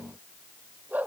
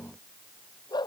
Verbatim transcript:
(no speech)